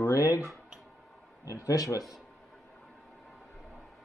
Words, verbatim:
rig and fish with.